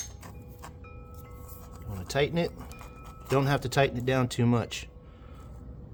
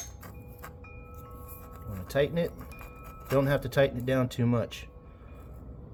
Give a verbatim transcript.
I'm going to tighten it. Don't have to tighten it down too much.